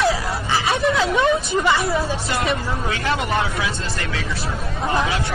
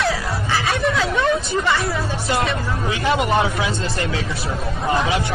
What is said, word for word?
I think I know you, but I don't know. So we have a lot of friends in the same maker circle, uh, but I'm trying